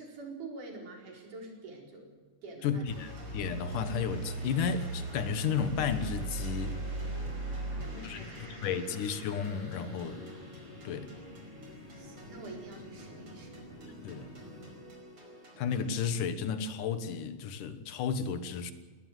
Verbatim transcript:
是分部位的吗？还是就是点就点的？就点点的话，它有应该感觉是那种半只鸡，就是腿、鸡胸，然后对。那我一定要去试一试。对的，它那个汁水真的超级，就是超级多汁水。